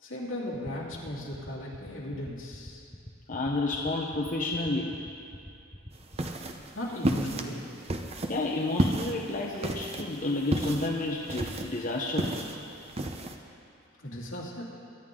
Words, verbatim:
Same time, the brands must collect evidence. And respond professionally. Not emotionally. Yeah, emotionally it lies like like sometimes it's a disaster. A disaster?